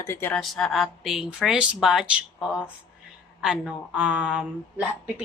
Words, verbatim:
natitira sa ating first batch of ano, um,